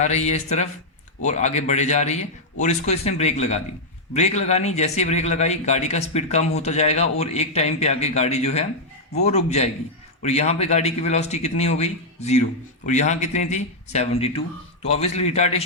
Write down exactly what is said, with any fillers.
आ रही है इस तरफ और आगे बढ़े जा रही है, और इसको इसने ब्रेक लगा दी। ब्रेक लगानी, जैसे ब्रेक लगाई गाड़ी का स्पीड कम होता जाएगा और एक टाइम पे आगे गाड़ी जो है वो रुक जाएगी। और यहाँ पे गाड़ी की वेलोसिटी कितनी हो गई, जीरो, और यहाँ कितनी थी सेवेंटी टू। तो ऑब्वियसली रिटार्डेशन